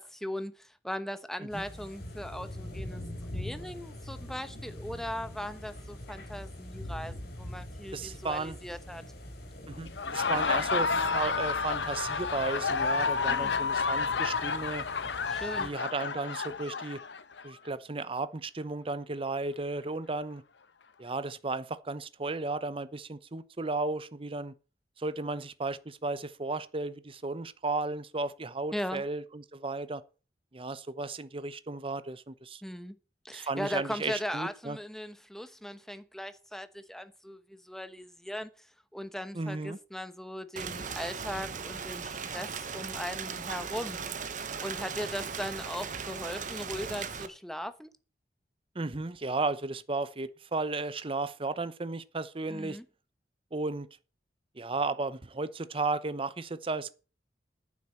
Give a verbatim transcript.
Waren das Mhm. Anleitungen für autogenes Training zum Beispiel oder waren das so Fantasiereisen, wo man viel Das waren visualisiert hat? mhm, das waren eher so Fa äh, Fantasiereisen, ja. Da war dann so 'ne sanfte Stimme, Schön. die hat einen dann so durch die durch ich glaube, so 'ne Abendstimmung dann geleitet und dann ja, das war einfach ganz toll, ja, da mal bisschen zuzulauschen, wie dann sollte man sich beispielsweise vorstellen, wie die Sonnenstrahlen so auf die Haut Ja. fällt und so weiter. Ja, so was in die Richtung war das und das Mhm. das fand Ja, ich da eigentlich kommt ja echt der gut, Atem ja. in den Fluss. Man fängt gleichzeitig an zu visualisieren und dann Mhm. vergisst man so den Alltag und den Stress um einen herum. Und hat dir das dann auch geholfen, ruhiger zu schlafen? Mhm, ja, also das war auf jeden Fall, äh, schlaffördernd für mich persönlich. Mhm. Und ja, aber heutzutage mache ich's jetzt als